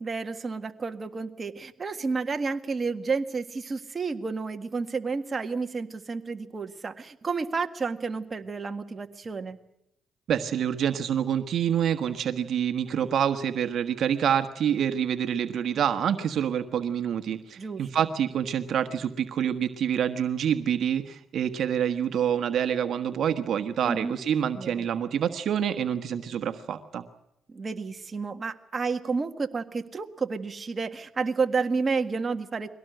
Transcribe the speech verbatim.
Vero, sono d'accordo con te. Però se magari anche le urgenze si susseguono e di conseguenza io mi sento sempre di corsa, come faccio anche a non perdere la motivazione? Beh, se le urgenze sono continue, concediti micropause per ricaricarti e rivedere le priorità, anche solo per pochi minuti. Giusto. Infatti, concentrarti su piccoli obiettivi raggiungibili e chiedere aiuto a una delega quando puoi ti può aiutare, Mhm. così mantieni la motivazione e non ti senti sopraffatta. Verissimo, ma hai comunque qualche trucco per riuscire a ricordarmi meglio, no, di fare